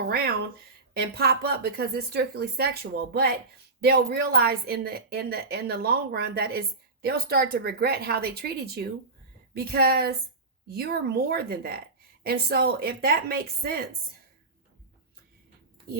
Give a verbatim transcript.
around and pop up because it's strictly sexual, but they'll realize in the in the in the long run that is they'll start to regret how they treated you because you're more than that. And so if that makes sense, you